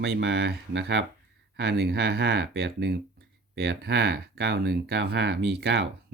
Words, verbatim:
ไม่มานะครับห้าหนึ่งห้าห้า แปดหนึ่งแปดห้า เก้าหนึ่งเก้าห้ามีเก้า